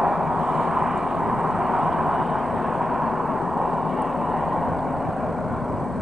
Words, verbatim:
(no speech)